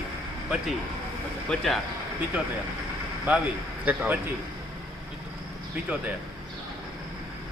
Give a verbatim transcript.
પચીસ પચાસ પિચોતેર બાવીસ પચીસ પિચોતેર